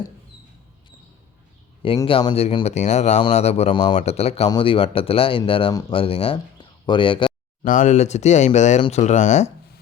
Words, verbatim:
எங்கே அமைஞ்சிருக்குன்னு பார்த்தீங்கன்னா ராமநாதபுரம் மாவட்டத்தில் கமுதி வட்டத்தில் இந்த இடம் வருதுங்க. ஒரு ஏக்கர் நாலு லட்சத்தி ஐம்பதாயிரம் சொல்கிறாங்க.